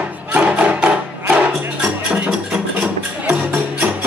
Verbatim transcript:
(no speech)